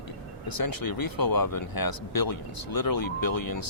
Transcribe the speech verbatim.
Essentially, a reflow oven has billions, literally billions